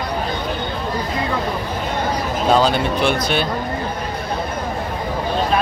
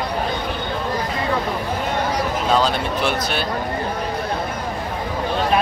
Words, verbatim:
দামাদামি চলছে।